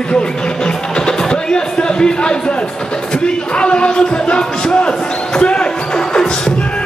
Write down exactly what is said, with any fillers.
Wenn jetzt der Beat einsetzt, fliegen alle eure verdammten Shirts weg!